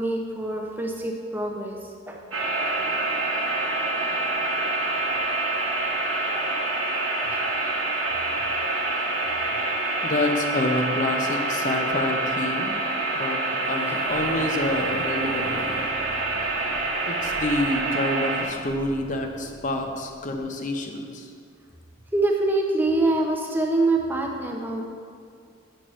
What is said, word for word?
need for perceived progress. That's a classic sci-fi theme, but uh, always a relevant one. It's the kind of story that sparks conversations. Definitely, I was telling my partner about